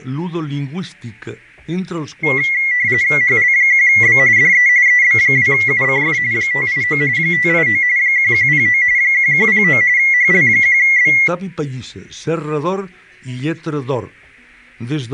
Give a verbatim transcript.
ludolingüística, entre els quals destaca Verbàlia, que són jocs de paraules i esforços de l'enginy literari, dos mil, guardonat, premis, Octavi Pallissa, Serra d'Or i Lletra d'Or. Des de